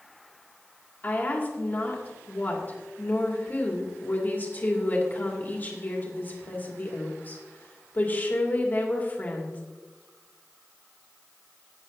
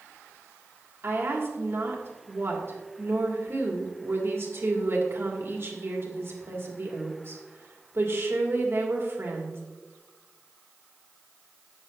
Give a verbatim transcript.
I ask not what, nor who were these two who had come each year to this place of the oaks, but surely they were friends.